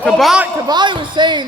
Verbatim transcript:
Tobias was saying